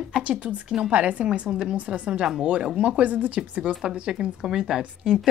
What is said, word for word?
atitudes que não parecem, mas são demonstração de amor, alguma coisa do tipo. Se gostar, deixa aqui nos comentários. Então,